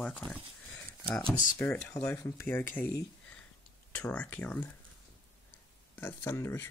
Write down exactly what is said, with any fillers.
work on it. Uh, I'm a spirit hollow from P O K E. Terrakion. That thunderous